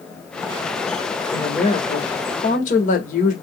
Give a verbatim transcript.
How long did that you